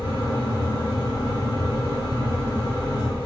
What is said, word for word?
(no speech)